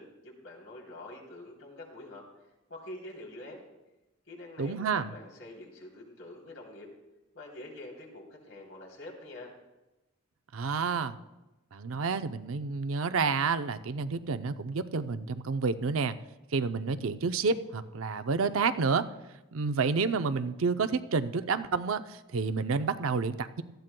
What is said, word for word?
giúp bạn nói rõ ý tưởng trong các buổi họp hoặc khi giới thiệu dự án. Kỹ năng Đúng này cũng giúp ha. bạn xây dựng sự tin tưởng với đồng nghiệp và dễ dàng thuyết phục khách hàng hoặc là sếp đó nha. À, bạn nói á thì mình mới nhớ ra á là kỹ năng thuyết trình nó cũng giúp cho mình trong công việc nữa nè, khi mà mình nói chuyện trước sếp hoặc là với đối tác nữa. Ừm, vậy nếu mà mà mình chưa có thuyết trình trước đám đông á, thì mình nên bắt đầu luyện tập như